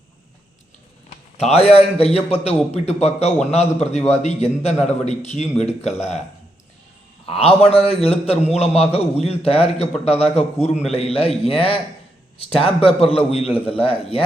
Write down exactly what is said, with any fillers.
தாயாரின் கையொப்பத்தை ஒப்பிட்டு பார்க்க ஒன்றாவது பிரதிவாதி எந்த நடவடிக்கையும் எடுக்கலை. ஆவண எழுத்தர் மூலமாக உயில் தயாரிக்கப்பட்டதாக கூறும் நிலையில் ஏன் ஸ்டாம்ப் பேப்பரில் உயில் எழுதலை, ஏன்